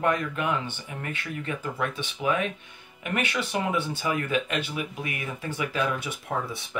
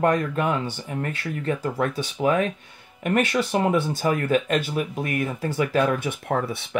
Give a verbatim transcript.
buy your guns and make sure you get the right display, and make sure someone doesn't tell you that edge lip bleed and things like that are just part of the spec.